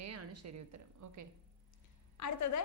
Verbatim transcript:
A ആണ് ശരി ഉത്തരം. ഓക്കെ, അടുത്തത്